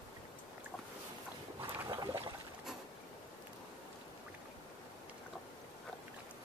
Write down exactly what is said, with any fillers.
(no speech)